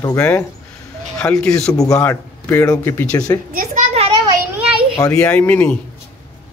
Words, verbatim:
हो गए हल्की सी सुबुगाहट पेड़ों के पीछे से। जिसका घर है वही नहीं आई। और ये आई मिनी